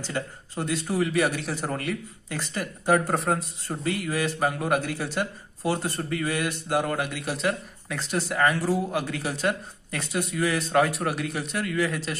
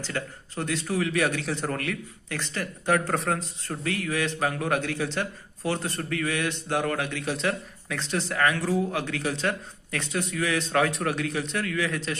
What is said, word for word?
consider. So these two will be agriculture only. Next, third preference should be U A S Bangalore agriculture. Fourth should be U A S Dharwad agriculture. Next is Angro agriculture. Next is U A S Raichur agriculture. U A H S